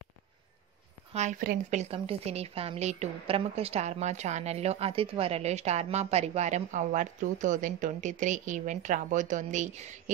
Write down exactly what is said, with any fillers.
Hi friends, welcome to cine family two. ప్రముఖ star మా ఛానల్లో అతి త్వరలో స్టార్ మా పరివారం awards two thousand twenty three event రాబోతోంది.